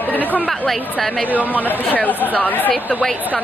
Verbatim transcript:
We're going to come back later, maybe when one of the shows is on, see if the weight's gone